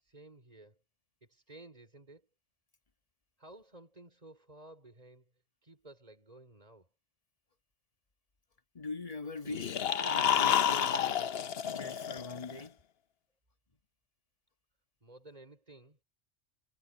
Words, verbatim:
Same here. It's strange, isn't it? How something so far behind keep us like going now. Do you ever wish you could go back for one day? More than anything,